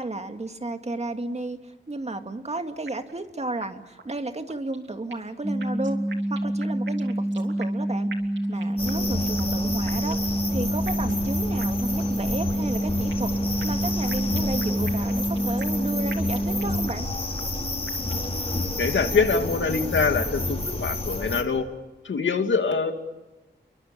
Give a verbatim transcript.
là Lisa Gherardini, nhưng mà vẫn có những cái giả thuyết cho rằng đây là cái chân dung tự họa của Leonardo, hoặc là chỉ là một cái nhân vật tưởng tượng đó bạn. Mà nếu thực sự là tự họa đó, thì có cái bằng chứng nào trong nét vẽ hay là cái kỹ thuật mà các nhà nghiên cứu đã dựa vào để có thể đưa ra cái giả thuyết đó không bạn? Cái giả thuyết là Mona Lisa là chân dung tự họa của Leonardo chủ yếu dựa